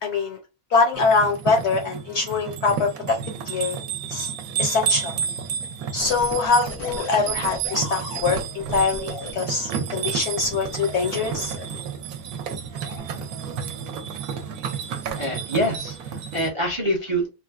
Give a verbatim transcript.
I mean, planning around weather and ensuring proper protective gear is essential. So, have you ever had to stop work entirely because conditions were too dangerous? And yes, and actually a few